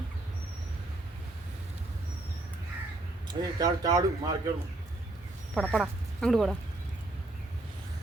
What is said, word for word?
പടാ പടാ അങ്ങോട്ട് പോടാ.